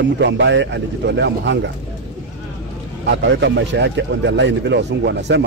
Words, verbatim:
Mtu ambaye alijitolea mhanga akaweka maisha yake on the line vile wazungu wanasema.